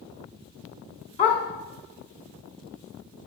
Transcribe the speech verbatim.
(no speech)